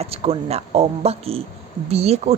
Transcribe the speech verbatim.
রাজকন্যা অম্বাকে বিয়ে করতে